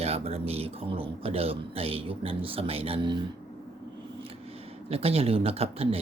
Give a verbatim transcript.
บารมีของหลวงพ่อเดิมในยุคนั้นสมัยนั้นและก็อย่าลืมนะครับท่านไหน